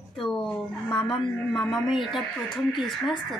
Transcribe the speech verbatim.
তো মামা মামামের এটা প্রথম ক্রিসমাস, তো